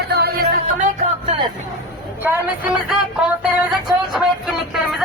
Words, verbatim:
Daire sıkılmayı kaptınız. Kermesimizi, konserimizi, çay içme etkinliklerimizi